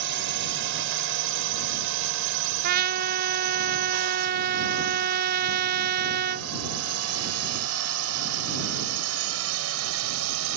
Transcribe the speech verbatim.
(no speech)